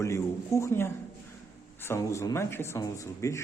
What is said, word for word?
Поліву кухня, санвузол менший, санвузол більший.